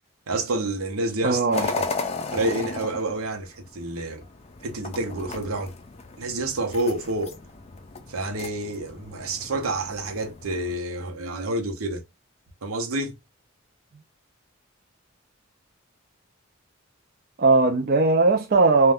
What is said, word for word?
يا اسطى الناس دي يا اسطى اه. رايقين قوي قوي قوي يعني في حته ال في حته الانتاج البروفايل بتاعهم. الناس دي يا اسطى فوق فوق. فيعني بس اتفرجت على حاجات آه، على هوليد وكده. فاهم قصدي؟ اه ده يا اسطى